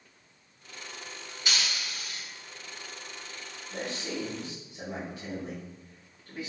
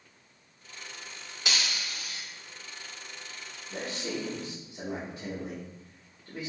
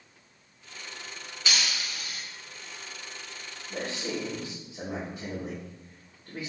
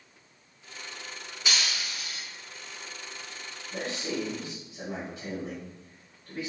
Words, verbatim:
Let's see, said Raggedy Andy. To be